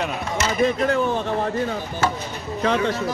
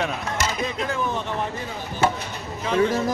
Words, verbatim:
वादी इकडे वादी ना